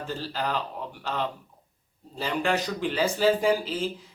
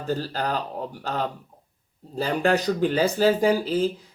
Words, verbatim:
the uh, uh, lambda should be less less than a,